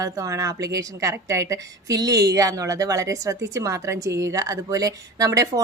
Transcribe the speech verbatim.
ഭാഗത്തുമാണ് application കറക്റ്റായിട്ട് fill ചെയ്യുക എന്നുള്ളത് വളരെ ശ്രദ്ധിച്ച് മാത്രം ചെയ്യുക. അതുപോലെ നമ്മുടെ ഫോൺ